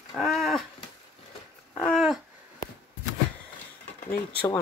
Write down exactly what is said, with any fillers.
Ah, ah. Need to